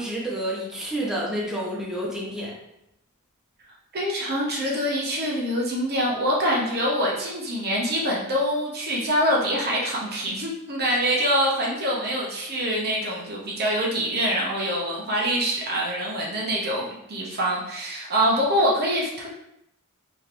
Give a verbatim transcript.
值得一去的那种旅游景点？非常值得一去的旅游景点，我感觉我近几年基本都去加勒比海躺平，我感觉就很久没有去那种就比较有底蕴，然后有文化历史啊、人文的那种地方。呃，不过我可以